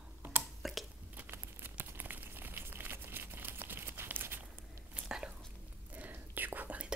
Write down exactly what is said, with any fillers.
Ok. Alors, du coup, on est